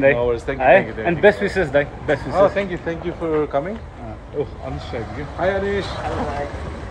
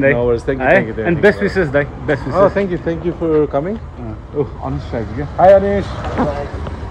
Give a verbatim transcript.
No worries, thank you, thank you, thank you. And best wishes, Dai. Best wishes. Oh, thank you, thank you for coming. Uh. Oh, Anish. Hi, Anish.